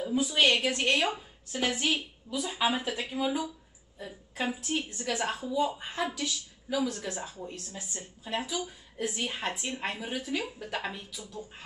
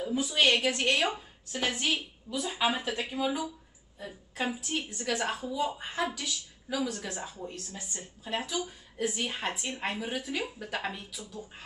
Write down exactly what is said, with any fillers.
مسؤي جزي أيو سلزي بزح عمل تتكملوا كمتي زجاز أخوه حدش لو مزجاز أخوه يزمسل مخنياتو زي حاتين عمرتنيو بتعمي تطبق